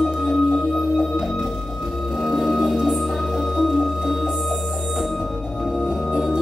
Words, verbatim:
(no speech)